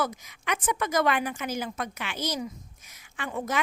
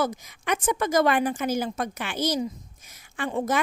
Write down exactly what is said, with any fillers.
at sa paggawa ng kanilang pagkain. Ang ugat